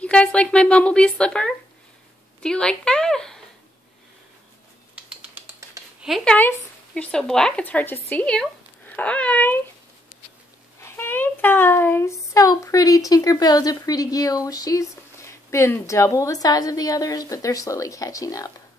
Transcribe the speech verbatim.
You guys like my bumblebee slipper? Do you like that? Hey guys, you're so black it's hard to see you. Hi. Hey guys, so pretty. Tinkerbell's a pretty girl. She's been double the size of the others, but they're slowly catching up.